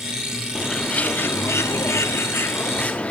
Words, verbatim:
(no speech)